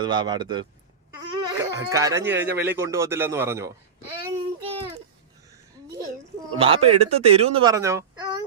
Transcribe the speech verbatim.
ബാബ അടുത്ത് കരഞ്ഞു കഴിഞ്ഞാൽ വെളി കൊണ്ടുപോകത്തില്ലെന്ന് പറഞ്ഞോ? ബാപ്പ എടുത്ത് തരൂന്ന് പറഞ്ഞോ?